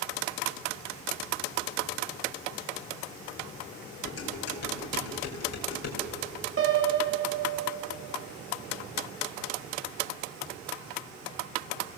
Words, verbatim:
(no speech)